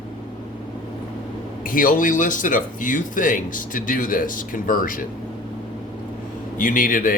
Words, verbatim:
he only listed a few things to do this conversion. You needed